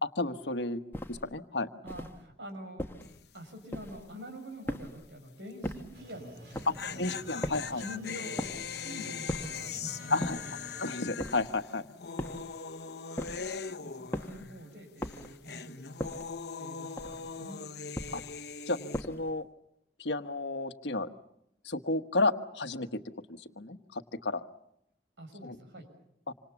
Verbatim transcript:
あ、多分それですかね。はい。あ、あの、あ、そちらのアナログの方ではなくて、あの、電子ピアノあ、電子ピアノ、はいはい。それをあ、そうですよね。はいはいはい。あ、じゃあ、そのピアノっていうのは、そこから初めてってことですよね？買ってから。あ、そうです。はい。あ、